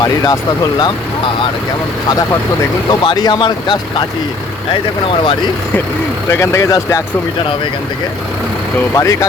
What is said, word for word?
বাড়ির রাস্তা ধরলাম আর কেমন খাদা খরচ দেখুন। তো বাড়ি আমার জাস্ট কাছেই, এই দেখুন আমার বাড়ি। তো এখান থেকে জাস্ট একশো মিটার হবে এখান থেকে। তো বাড়ির কাছে